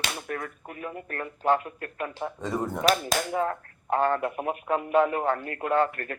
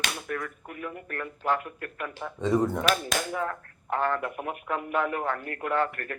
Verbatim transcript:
చదువుతున్న ప్రైవేట్ స్కూల్లోనే పిల్లలకి క్లాసెస్ చెప్తాను సార్. సార్ నిజంగా ఆ దశమ స్కందాలు అన్ని కూడా